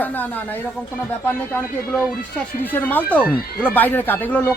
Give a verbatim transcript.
না না না এরকম কোনো ব্যাপার নেই, কারণ কি এগুলো উড়িষ্যা সিরিজের মাল তো, এগুলো বাইরের কাঠ, এগুলো